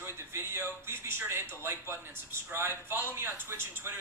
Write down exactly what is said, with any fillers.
enjoyed the video. Please be sure to hit the like button and subscribe. Follow me on Twitch and Twitter.